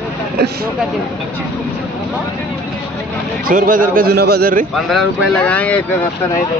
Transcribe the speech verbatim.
सौ रुपये का जूना बाजार रे पंद्रह रुपए लगाएंगे, इतना सस्ता नहीं।